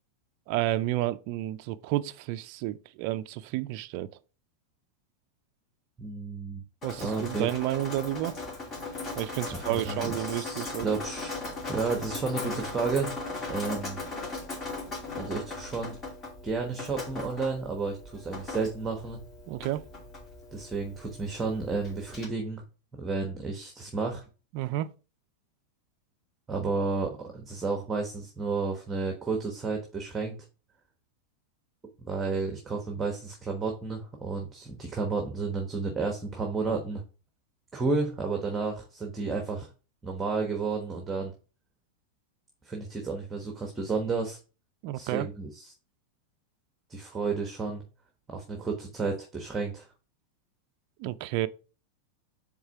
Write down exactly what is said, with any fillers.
ähm, jemanden so kurzfristig ähm, zufriedenstellt. Hm, Was ist so okay. deine Meinung darüber? Weil ich finde die Frage schon so wichtig. Ich glaube, ja, das ist schon eine gute Frage. Ähm, also ich tue schon gerne shoppen online, aber ich tue es eigentlich selten machen. Okay. Deswegen tut es mich schon ähm, befriedigen, wenn ich das mache. Mhm. Aber das ist auch meistens nur auf eine kurze Zeit beschränkt, weil ich kaufe mir meistens Klamotten und die Klamotten sind dann so in den ersten paar Monaten cool, aber danach sind die einfach normal geworden und dann finde ich die jetzt auch nicht mehr so krass besonders. Okay. Deswegen ist die Freude schon auf eine kurze Zeit beschränkt. Okay.